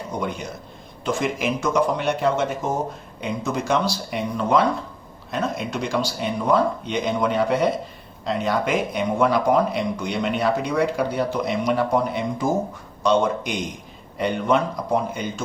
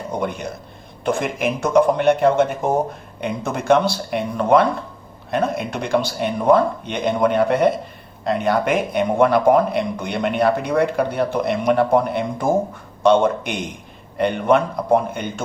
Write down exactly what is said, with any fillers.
Over here. तो फिर N to का फॉर्मूला क्या होगा, देखो N to becomes N one, है ना, N to becomes N one, ये एन वन यहाँ पे है, एंड यहाँ पे M one upon M to, ये मैंने यहाँ पे डिवाइड कर दिया, तो M one upon M to power A, L one upon L two